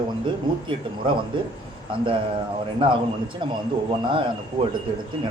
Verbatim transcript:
வந்து நூற்றி எட்டு முறை வந்து அந்த அவர் என்ன ஆகும்னு நினச்சி நம்ம வந்து ஒவ்வொன்றா அந்த பூவை எடுத்து எடுத்து